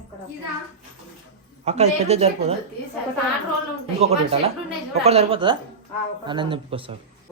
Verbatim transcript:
అక్క అది పెద్ద సరిపోదా? ఇంకొకటి పెట్టాలా? ఒకటి సరిపోతుందా? నేను నింపుకొస్తాను.